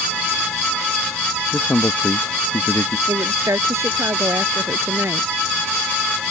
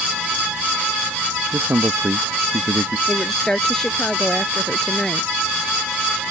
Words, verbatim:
This humble priest, who's addicted. They would start to Chicago after her tonight.